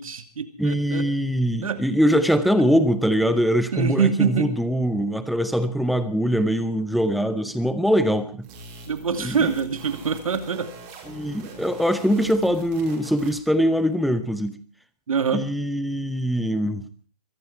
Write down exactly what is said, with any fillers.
E, e eu já tinha até logo, tá ligado? Era tipo um bonequinho voodoo atravessado por uma agulha, meio jogado, assim, mó, mó legal, cara. Eu boto fé, velho. E eu, eu acho que eu nunca tinha falado sobre isso pra nenhum amigo meu, inclusive. Aham. E